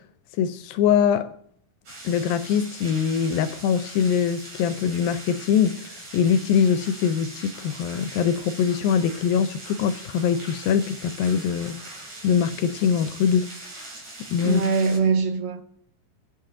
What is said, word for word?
C'est soit le graphiste, il apprend aussi le ce qui est un peu du marketing et il utilise aussi ces outils pour, heu, faire des propositions à des clients, surtout quand tu travailles tout seul puis que tu as pas eu de de marketing entre deux. Donc Ouais, ouais, je vois.